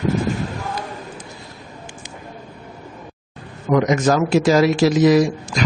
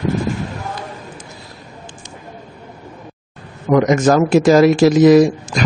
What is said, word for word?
और एग्ज़ाम की तैयारी के लिए